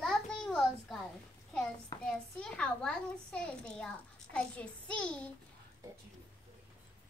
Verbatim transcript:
lovely rose garden. Because they'll see how long and steady they are. Because you see,